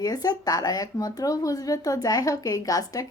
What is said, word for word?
দিয়েছে তারা একমাত্র বুঝবে। তো যাই হোক, এই গাছটা